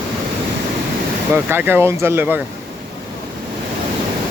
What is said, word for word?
बघा काय काय वाहून चाललंय बघा.